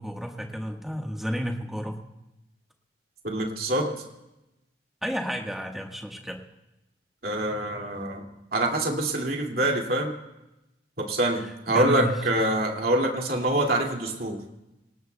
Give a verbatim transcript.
جغرافيا كده، انت زنقني في الجغرافيا. في الاقتصاد. اي حاجة عادي مش مشكلة. آه على حسب بس اللي بيجي في بالي، فاهم. طب ثانية هقول جميل. لك، آه هقول لك مثلا ما هو تعريف الدستور.